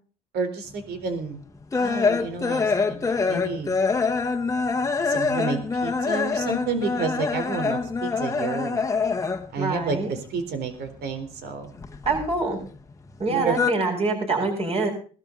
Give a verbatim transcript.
Or just like even, oh, you know, maybe some homemade pizza or something, because like everyone loves pizza here. I right. have like this pizza maker thing, so. Oh, cool. Yeah, that'd be an idea, but the only thing is,